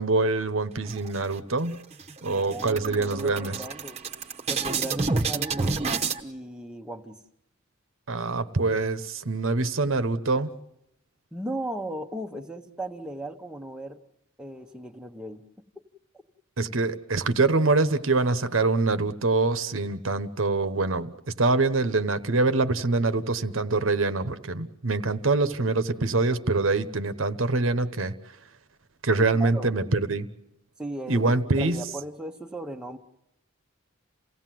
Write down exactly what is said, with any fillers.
Ball, One Piece y Naruto? ¿O cuáles serían los grandes? Los más grandes son Naruto y One Piece. Ah, pues no he visto Naruto. No, uff, eso es tan ilegal como no ver eh, Shingeki no Kyojin. Es que escuché rumores de que iban a sacar un Naruto sin tanto, bueno, estaba viendo el de, Na- quería ver la versión de Naruto sin tanto relleno, porque me encantó los primeros episodios, pero de ahí tenía tanto relleno que, que realmente Claro, me perdí. sí, Y en, One en realidad por Piece, eso es su sobrenombre.